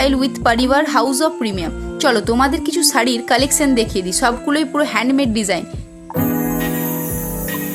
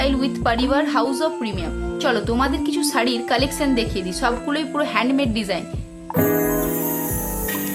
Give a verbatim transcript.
With পারিবার house of premium. চলো তোমাদের কিছু শাড়ির কালেকশন দেখিয়ে দিই, সবগুলোই পুরো হ্যান্ডমেড ডিজাইন।